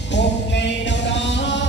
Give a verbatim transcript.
một ngày nào đó